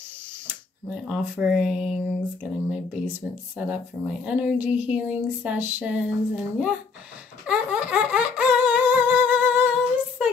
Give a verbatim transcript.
my offerings, getting my basement set up for my energy healing sessions, and yeah, ah, ah, ah, ah, ah.